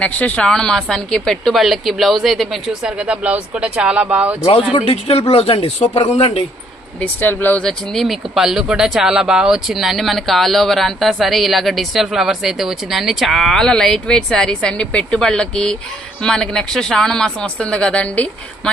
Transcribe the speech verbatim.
Next శ్రావణ మాసానికి పెట్టుబడులకి blouse అయితే మీరు చూసారు కదా, బ్లౌజ్ కూడా చాలా బాగా బ్లౌజ్ కూడా డిజిటల్ బ్లౌజ్ అండి, సూపర్ గా ఉందండి. డిజిటల్ బ్లౌజ్ వచ్చింది, మీకు పళ్ళు కూడా చాలా బాగా వచ్చిందండి. మనకి ఆల్ ఓవర్ అంతా సరే ఇలాగ డిజిటల్ ఫ్లవర్స్ అయితే వచ్చిందండి. చాలా లైట్ వెయిట్ శారీస్ అండి పెట్టుబడులకి. మనకి నెక్స్ట్ శ్రావణ మాసం వస్తుంది కదండి.